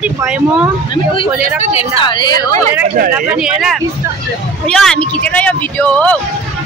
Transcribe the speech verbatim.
भयो म यो खोलेर खेल्दा खोलेर खेल्दा पनि हैन यो हामी खिचेको यो भिडियो हो